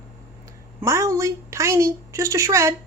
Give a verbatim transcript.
Mildly, tiny, just a shred.